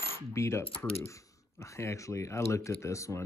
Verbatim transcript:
beat up proof. Actually, I looked at this one.